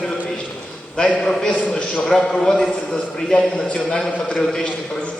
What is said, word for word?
Навіть прописано, що гра проводиться за сприяння національно-патріотичних